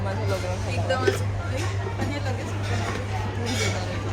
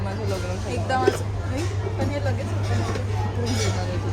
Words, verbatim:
माझं लग्न एकदम